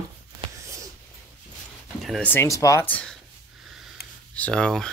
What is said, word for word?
Kind of the same spots. So